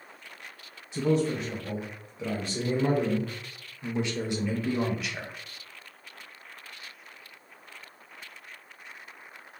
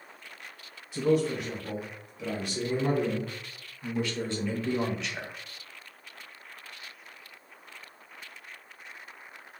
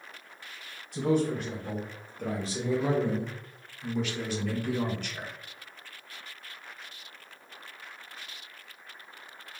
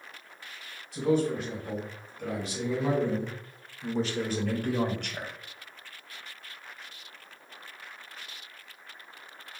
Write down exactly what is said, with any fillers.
Suppose, for example, that I was sitting in my room in which there was an empty armchair.